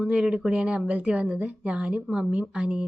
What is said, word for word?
മൂന്നുപേരോട് കൂടിയാണ് അമ്പലത്തിൽ വന്നത്. ഞാനും മമ്മിയും അനിയനും